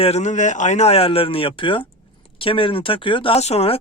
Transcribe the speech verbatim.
ayarını ve ayna ayarlarını yapıyor. Kemerini takıyor. Daha sonra